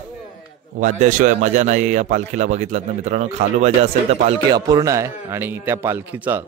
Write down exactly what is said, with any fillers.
वाद्याशिवाय मजा नाही या पालखीला बघितलात ना मित्रांनो. खालूबाजा असेल तर पालखी अपूर्ण आहे आणि त्या पालखीचा